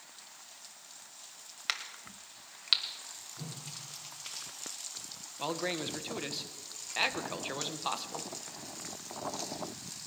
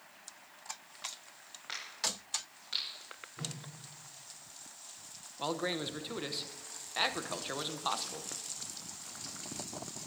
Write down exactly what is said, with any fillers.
While grain was gratuitous, agriculture was impossible.